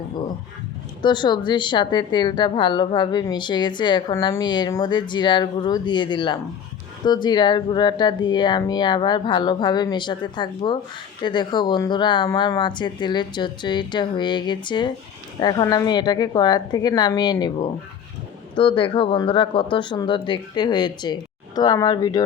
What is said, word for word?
তো সবজির সাথে তেলটা ভালোভাবে মিশে গেছে। এখন আমি এর মধ্যে জিরার গুঁড়ো দিয়ে দিলাম। তো জিরার গুঁড়োটা দিয়ে আমি আবার ভালোভাবে মেশাতে থাকবো। তো দেখো বন্ধুরা, আমার মাছের তেলের চচ্চড়িটা হয়ে গেছে। এখন আমি এটাকে কড়ার থেকে নামিয়ে নেব। তো দেখো বন্ধুরা, কত সুন্দর দেখতে হয়েছে। তো আমার ভিডিও